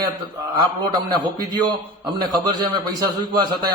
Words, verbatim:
આ પ્લોટ અમને સોંપી દો, અમને ખબર છે અમે પૈસા ચૂકવા છતાં